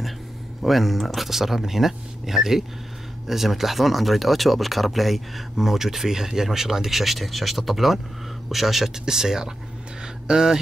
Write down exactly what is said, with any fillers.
هنا. وين اختصرها من هنا هذه زي ما تلاحظون اندرويد اوتو وابل كار بلاي موجود فيها، يعني ما شاء الله عندك شاشتين، شاشة الطبلون وشاشة السيارة. آه